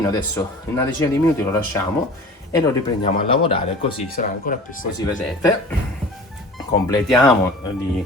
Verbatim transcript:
Adesso una decina di minuti lo lasciamo e lo riprendiamo a lavorare, così sarà ancora più semplice. Così vedete, completiamo di